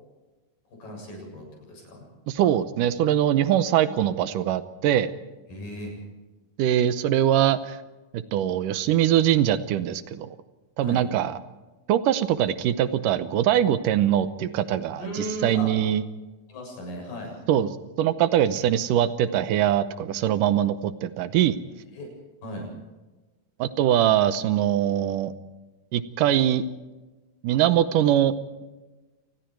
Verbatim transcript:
保管しているところってことですか？そうですね。それの日本最古の場所があって、ええ、で、それは、えっと、吉水神社っていうんですけど、多分はい。なんか、教科書とかで聞いたことある後醍醐天皇っていう方が実うーん、あ、際に、いましたね。はい。そう、その方が実際に座ってた部屋とかがそのまま残ってたり、え、はい。あとは、その、一回、源